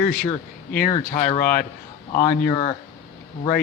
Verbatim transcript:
Here's your inner tie rod on your right